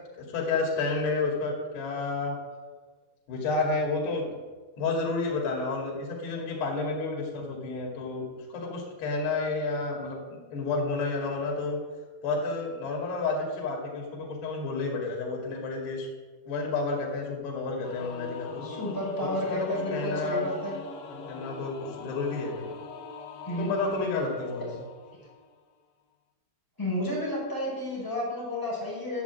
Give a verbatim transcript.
उसका क्या स्टैंड है, उसका क्या विचार है, वो तो बहुत ज़रूरी है बताना। और ये सब चीज़ें उनके पार्लियामेंट में भी डिस्कस होती हैं, तो उसका तो कुछ कहना है या मतलब इन्वॉल्व होना या ना होना तो बहुत नॉर्मल और वाजिब सी बात है कि उसको तो कुछ ना कुछ बोलना ही पड़ेगा, जब वो इतने बड़े देश, वर्ल्ड पावर कहते हैं, सुपर पावर कहते हैं वो अमेरिका को, सुपर तो पावर उसका तो कहते कुछ हैं, बिल्कुल कहना, सही बात है। सब करना तो कुछ ज़रूरी है फिर। तुम हम्म। बताओ, तुम्हें क्या लगता है इस बारे में? मुझे भी लगता है कि जो आपने बोला सही है।